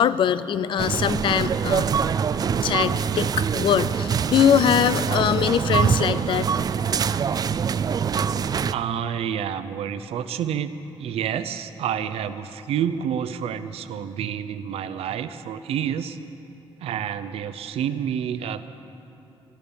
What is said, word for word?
Barber in a sometime uh, chaotic world. Do you have uh, many friends like that? I am very fortunate. Yes, I have a few close friends who have been in my life for years and they have seen me at